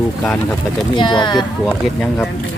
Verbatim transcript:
ดูการครับก็จะมีบวกเฮ็ดบวกเฮ็ดยังครับ